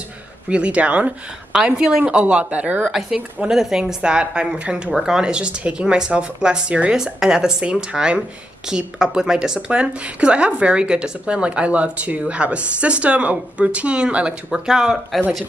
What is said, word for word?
really down. I'm feeling a lot better. I think one of the things that I'm trying to work on is just taking myself less serious and at the same time keep up with my discipline, because I have very good discipline. Like, I love to have a system, a routine. I like to work out. I like to